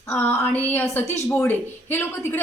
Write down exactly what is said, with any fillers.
आणि सतीश बोर्डे हे लोक तिकडे